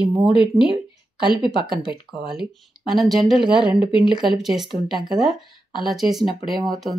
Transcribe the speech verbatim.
ఈ మూడింటిని కలిపి పక్కన పెట్టుకోవాలి. మనం జనరల్‌గా రెండు పిండిలు కలిపి చేస్తుంటాం కదా! అలా చేసినప్పుడు ఏమవుతుంది